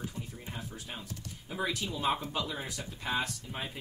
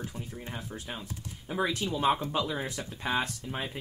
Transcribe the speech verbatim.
for twenty-three and a half first downs. Number eighteen, will Malcolm Butler intercept the pass? In my opinion,